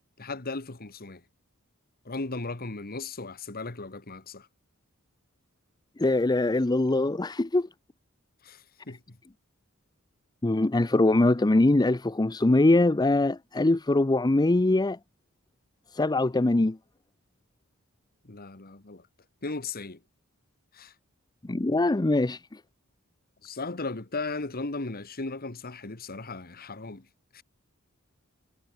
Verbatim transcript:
لحد ألف وخمسمية. راندم رقم من النص وهحسبها لك لو جت معاك صح. لا إله إلا الله. من ألف وأربعمية وتمانين ل ألف وخمسمية يبقى ألف وأربعمية سبعة وتمانين. لا لا غلط، اتنين وتسعين. لا ماشي. الصراحة انت لو جبتها يعني تراندم من عشرين رقم صح دي بصراحة يعني حرام.